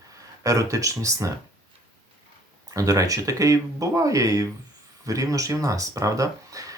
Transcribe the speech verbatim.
еротичні сни. До речі, таке і буває, і рівно ж і в нас, правда?